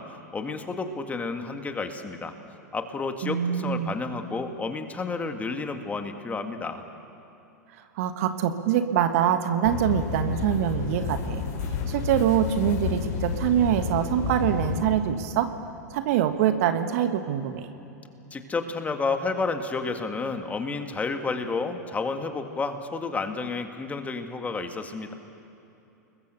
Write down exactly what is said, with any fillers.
어민 소득 보전에는 한계가 있습니다. 앞으로 지역 특성을 반영하고 어민 참여를 늘리는 보완이 필요합니다. 아, 각 정책마다 장단점이 있다는 설명이 이해가 돼. 실제로 주민들이 직접 참여해서 성과를 낸 사례도 있어? 참여 여부에 따른 차이도 궁금해. 직접 참여가 활발한 지역에서는 어민 자율 관리로 자원 회복과 소득 안정에 긍정적인 효과가 있었습니다.